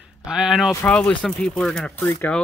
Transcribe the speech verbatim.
I, I know probably some people are going to freak out